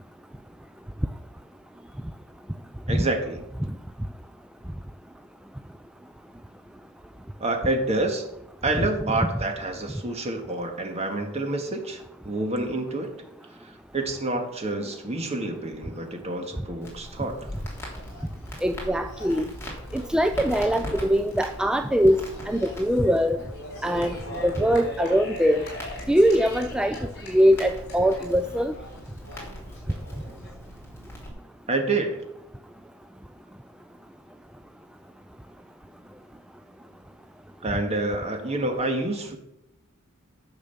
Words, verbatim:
Exactly. Uh, it does. I love art that has a social or environmental message woven into it. It's not just visually appealing, but it also provokes thought. Exactly. It's like a dialogue between the artist and the viewer and the world around them. Do you ever try to create an art yourself? I did. And, uh, you know, I used